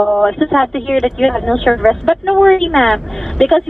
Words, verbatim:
I'm so sad to hear that you have no service, but no worry, ma'am, because